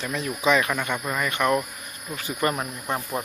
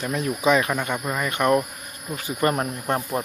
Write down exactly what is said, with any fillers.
แต่ไม่อยู่ใกล้เขานะครับเพื่อให้เขารู้สึกว่ามันมีความปลอด